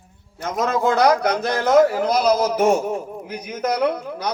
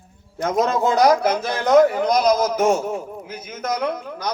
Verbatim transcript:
ఎవరు కూడా గంజాయిలో ఇన్వాల్వ్ అవ్వద్దు. మీ జీవితాలు